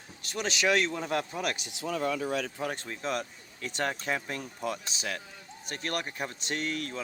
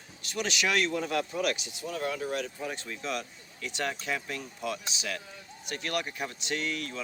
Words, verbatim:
Just want to show you one of our products. It's one of our underrated products we've got. It's our camping pot set. So if you like a cup of tea, you want